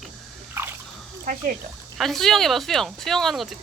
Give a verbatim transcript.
다시 해줘. 다시 수영해봐, 수영. 수영하는 거 찍자.